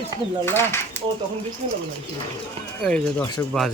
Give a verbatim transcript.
বিসমিল্লাহ ও তখন বিসমিল্লাহ এই যে দর্শক বাজে